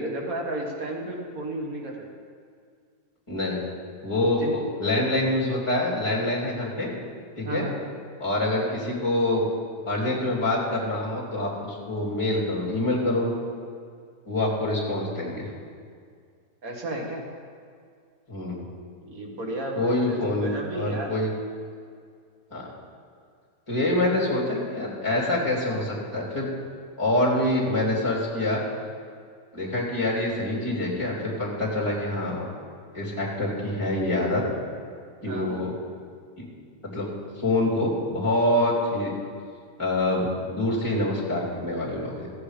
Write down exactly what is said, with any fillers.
F I R इस time पे phone use नहीं कर सकते। नहीं, वो लैंडलाइन यूज होता है, लैंडलाइन है घर पे, ठीक है। और अगर किसी को अर्जेंट में बात करना हो तो आप उसको मेल करो, ईमेल करो, वो आपको रिस्पॉन्स देंगे। ऐसा है क्या? हम्म ये बढ़िया कोई फोन और कोई, हाँ। तो यही मैंने सोचा कि यार ऐसा कैसे हो सकता है। फिर और भी मैंने सर्च किया, देखा कि यार ये सही चीज है क्या। फिर पता चला कि हाँ, इस एक्टर की है ये आदत कि वो मतलब फोन को बहुत ही दूर से ही नमस्कार करने वाले लोग हैं।